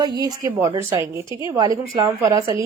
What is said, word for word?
ये इसके बॉर्डर्स आएंगे, ठीक है। वालेकुम सलाम फराज अली।